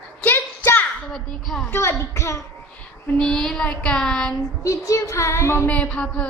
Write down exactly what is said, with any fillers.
ชิดจ้าสวัสดีค่ะสวัสดีค่ะวันนี้รายการยิจิพายโมเมพาเพลิ